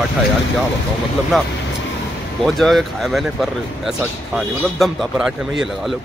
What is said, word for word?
पराठा यार क्या बताऊँ, मतलब ना बहुत जगह खाया मैंने पर ऐसा था नहीं, मतलब दम था पराठे में, ये लगा लो।